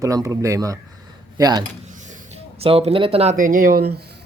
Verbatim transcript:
walang problema. Yan. So, pinalitan natin ngayon.